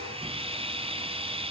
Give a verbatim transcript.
(no speech)